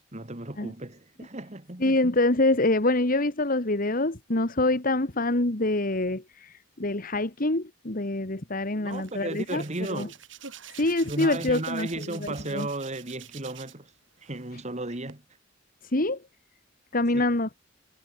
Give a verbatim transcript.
No te Ah, preocupes. sí, entonces, eh, bueno, yo he visto los videos, no soy tan fan de del hiking, de, de estar en la No, pero es naturaleza, divertido. pero sí es Yo una vez, yo divertido una vez conocer hice un lugares nuevos. paseo de diez kilómetros en un solo día. ¿Sí? Sí, Caminando.